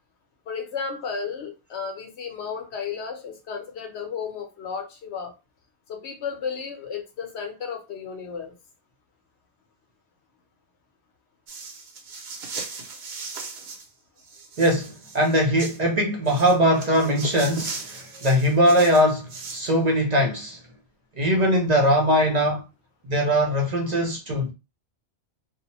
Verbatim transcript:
For example, uh, we see Mount Kailash is considered the home of Lord Shiva. So people believe it's the center of the universe. Yes, and the hi- epic Mahabharata mentions the Himalayas so many times. Even in the Ramayana, there are references to